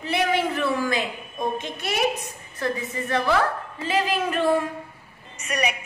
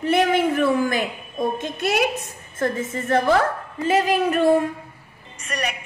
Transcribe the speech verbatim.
Living room में. Okay kids, so this is our living room. Select